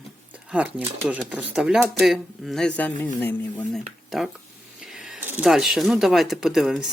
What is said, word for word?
Гарні теж проставляти, незамінимі вони. Так? Далі, ну давайте подивимося.